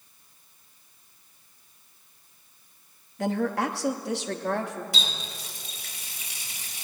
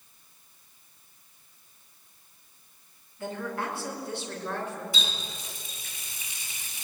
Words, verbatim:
And her absent disregard for